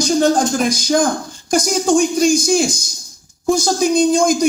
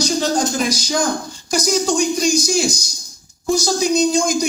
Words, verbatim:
national address siya. Kasi ito ho'y crisis. Kung sa tingin nyo ito